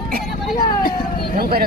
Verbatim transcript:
Nunggu